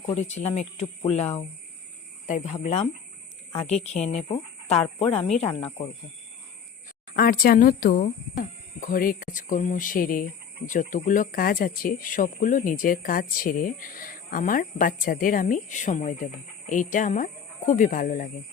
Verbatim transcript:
করেছিলাম একটু পোলাও, তাই ভাবলাম আগে খেয়ে নেব, তারপর আমি রান্না করব। আর জানো তো, ঘরের কাজকর্ম সেরে যতগুলো কাজ আছে সবগুলো নিজের কাজ ছেড়ে আমার বাচ্চাদের আমি সময় দেব, এইটা আমার খুবই ভালো লাগে।